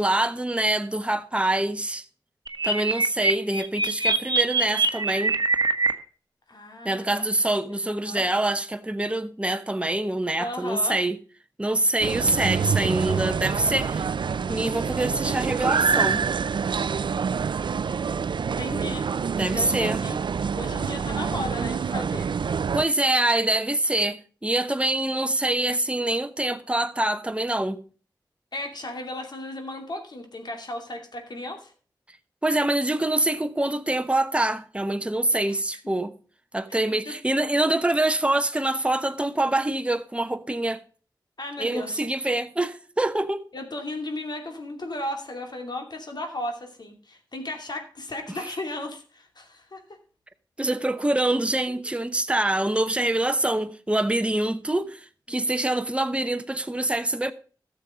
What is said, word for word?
lado, né, do rapaz, também não sei, de repente acho que é primeiro neto também. Né, no caso dos, so dos sogros dela, acho que é primeiro neto também, ou neto, uhum. não sei. Não sei o sexo ainda. Deve ser. Ninguém vai poder assistir a revelação. Entendi. Deve ser. Pois é, aí deve ser. E eu também não sei, assim, nem o tempo que ela tá, também não. É, que a revelação às vezes demora um pouquinho, que tem que achar o sexo da criança. Pois é, mas eu digo que eu não sei com quanto tempo ela tá. Realmente eu não sei, se, tipo, tá com três meses. E, e não deu pra ver nas fotos, porque na foto ela tampou a barriga com uma roupinha. Ai, meu eu Deus. Não consegui ver. Eu tô rindo de mim mesmo, que eu fui muito grossa. Agora eu falei igual uma pessoa da roça, assim. Tem que achar o sexo da criança. Pessoas procurando, gente, onde está? O novo Chá Revelação, o labirinto, que você tem que chegar no fim do labirinto pra descobrir o sexo e saber